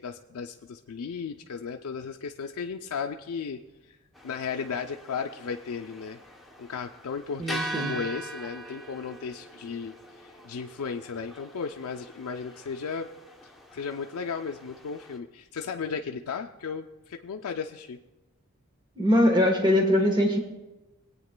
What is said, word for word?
das, das disputas políticas, né? Todas essas questões que a gente sabe que, na realidade, é claro que vai ter ali, né? Um cargo tão importante como esse, né? Não tem como não ter esse tipo de, de influência, né? Então, poxa, mas imagino que seja, seja muito legal mesmo, muito bom o filme. Você sabe onde é que ele tá? Porque eu fiquei com vontade de assistir. Mas eu acho que ele entrou recente.